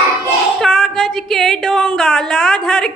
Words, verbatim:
कागज के डोंगा ला धर